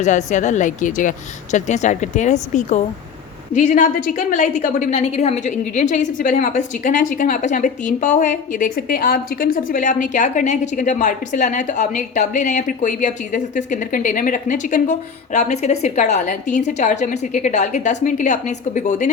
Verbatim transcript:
ज़्यादा से ज़्यादा लाइक कीजिएगा। चलते हैं, स्टार्ट करते हैं रेसिपी को। जी जनाब, तो चिकन मलाई टिक्का बोटी बनाने के लिए हमें जो इंग्रेडिएंट चाहिए, सबसे पहले हमारे पास चिकन है। चिकन हमारे पास यहाँ पे तीन पाव है, ये देख सकते हैं आप। चिकन सबसे पहले आपने क्या करना है कि चिकन जब मार्केट से लाना है तो आपने एक टब लेना है या फिर कोई भी आप चीज़ दे सकते हैं, उसके अंदर कंटेनर में रखना है चिकन को और आपने इसके अंदर सिरका डालना है। तीन से चार चम्मच सिरके के डाल के दस मिनट के लिए आपने इसको भिगो देना।